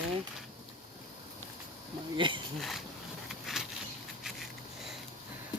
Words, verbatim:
Oh.